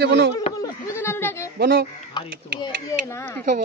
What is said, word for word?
বনু বনু কি খবর?